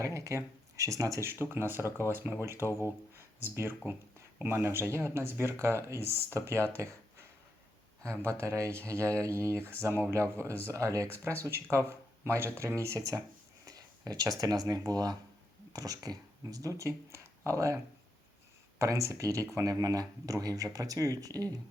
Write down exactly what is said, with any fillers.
Батарейки шістнадцять штук на сорок восьми вольтову збірку. У мене вже є одна збірка із сто п'ятих батарей. Я їх замовляв з Аліекспресу, чекав майже три місяці. Частина з них була трошки вздуті, але в принципі рік вони в мене другий вже працюють і